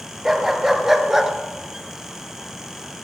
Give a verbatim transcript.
(no speech)